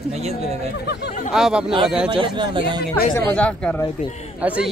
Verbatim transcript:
आप अपने लगाए, वैसे मजाक कर रहे थे ऐसे।